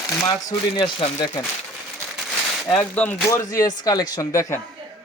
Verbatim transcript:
মাক্স হুডি নিয়ে আসলাম, দেখেন একদম গর্জিয়াস কালেকশন। দেখেন